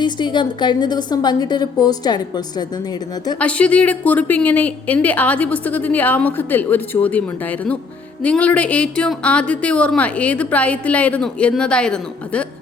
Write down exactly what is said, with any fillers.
ശ്രീകാന്ത് കഴിഞ്ഞ ദിവസം പങ്കിട്ടൊരു പോസ്റ്റാണ് ഇപ്പോൾ ശ്രദ്ധ നേടുന്നത്. അശ്വതിയുടെ കുറിപ്പ് ഇങ്ങനെ: എന്റെ ആദ്യ പുസ്തകത്തിന്റെ ആമുഖത്തിൽ ഒരു ചോദ്യമുണ്ടായിരുന്നു. നിങ്ങളുടെ ഏറ്റവും ആദ്യത്തെ ഓർമ്മ ഏത് പ്രായത്തിലായിരുന്നു എന്നതായിരുന്നു അത്.